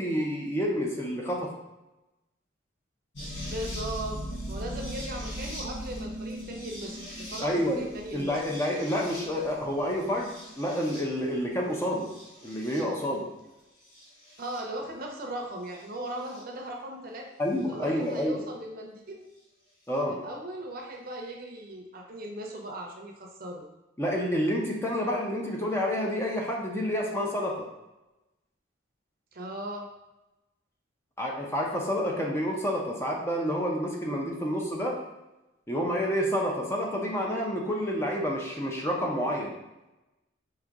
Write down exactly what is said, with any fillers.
يلمس اللي خطفه. بالظبط، هو لازم يرجع مكانه قبل ما الفريق الثاني يلمسه. ايوه اللعيب اللعيب لا مش هو اي فايت، لا اللي كان قصاده، اللي جاي قصاده اه اللي واخد نفس الرقم، يعني هو راجل رقم ثلاثة. ايوه ايوه ايوه يوصل بالبنديل اه الاول، وواحد بقى يجري عشان يلمسه بقى عشان يخسره. لا اللي انت الثانيه بقى اللي انت بتقولي عليها دي اي حد، دي اللي هي اسمها سلطه. اه عارفه سلطه، كان بيقول سلطه ساعات بقى، اللي هو اللي ماسك المنديل في النص ده يقوم هي دي سلطه. سلطه دي معناها ان كل اللعيبه، مش مش رقم معين.